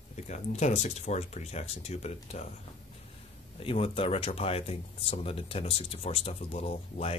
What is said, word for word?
Like, uh, Nintendo sixty-four is pretty taxing too, but it, uh, even with the RetroPie, I think some of the Nintendo sixty-four stuff is a little laggy.